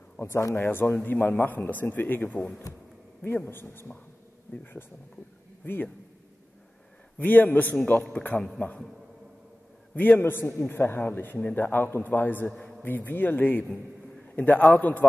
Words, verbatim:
und sagen, naja, sollen die mal machen, das sind wir eh gewohnt. Wir müssen es machen, liebe Schwestern und Brüder. Wir. Wir müssen Gott bekannt machen. Wir müssen ihn verherrlichen in der Art und Weise, wie wir leben, in der Art und Weise,